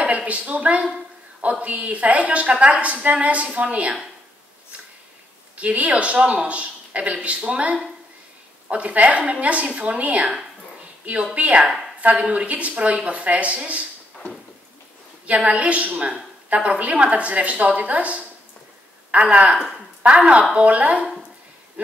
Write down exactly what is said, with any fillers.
Ευελπιστούμε ότι θα έχει ως κατάληξη μια νέα συμφωνία. Κυρίως όμως ευελπιστούμε ότι θα έχουμε μια συμφωνία η οποία θα δημιουργεί τις προϋποθέσεις για να λύσουμε τα προβλήματα της ρευστότητας, αλλά πάνω απ' όλα